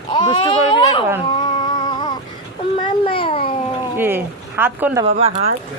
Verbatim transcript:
দুষ্টু করবি এখন। কি হাত কোনটা বাবা? হাত